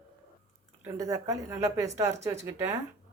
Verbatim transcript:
ரெண்டு தக்காளி நல்லா பேஸ்ட்டாக அரைச்சி வச்சுக்கிட்டேன்.